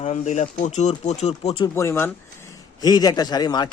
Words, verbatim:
আলহামদুলিল্লাহ প্রচুর প্রচুর প্রচুর পরিমাণ হিট একটা শাড়ি।